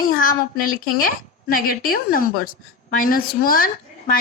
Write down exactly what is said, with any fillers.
यहाँ हम अपने लिखेंगे नेगेटिव नंबर्स, माइनस वन